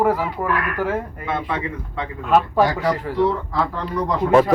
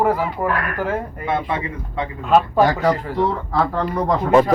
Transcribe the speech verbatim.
করে যান কোরআনের ভিতরে এই পাকিতে পাকিতে হাত পা শেষ হয়ে যায় একাত্তর আটান্ন বাষট্টি